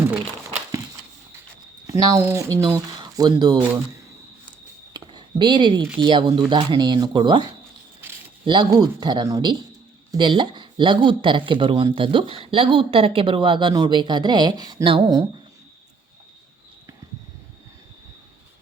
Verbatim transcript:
ಅನ್ಬೋದು. ನಾವು ಇನ್ನು ಒಂದು ಬೇರೆ ರೀತಿಯ ಒಂದು ಉದಾಹರಣೆಯನ್ನು ಕೊಡುವ. ಲಘು ಉತ್ತರ ನೋಡಿ, ಇದೆಲ್ಲ ಲಘು ಉತ್ತರಕ್ಕೆ ಬರುವಂಥದ್ದು. ಲಘು ಉತ್ತರಕ್ಕೆ ಬರುವಾಗ ನೋಡಬೇಕಾದ್ರೆ ನಾವು